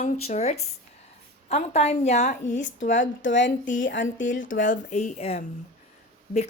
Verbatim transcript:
church. Ang time niya is twelve twenty until twelve a m Because